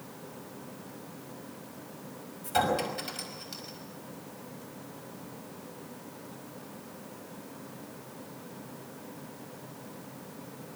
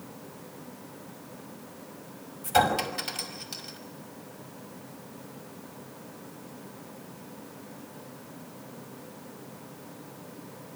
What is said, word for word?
(no speech)